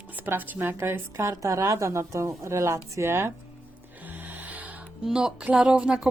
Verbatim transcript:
Sprawdźmy, jaka jest karta rada na tę relację. No, klarowna